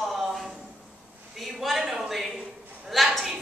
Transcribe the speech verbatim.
the one and only Latif.